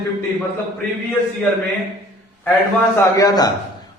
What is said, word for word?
fifty मतलब previous year में advance आ गया था